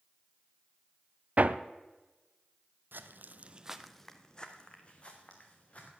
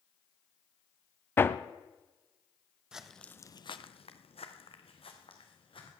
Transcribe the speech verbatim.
(no speech)